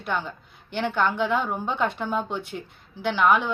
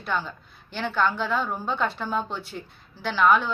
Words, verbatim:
எனக்கு அங்கதான் ரொம்ப கஷ்டமா போச்சு. இந்த நாலு